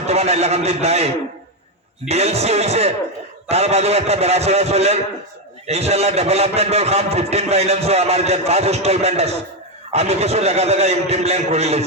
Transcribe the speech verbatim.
বর্তমান এলাকাটির নাই ডিএলসি হয়েছে তার বাদেও একটা বেড়াচড়া চলে ইনশাল্লাহ ডেভেলপমেন্টের কাম ফিফটিন ফাইন্যান্সও আমার যে পাঁচ ইনস্টলমেন্ট আছে আমি কিছু জায়গা জায়গায় ইমপ্লিমেন্ট করে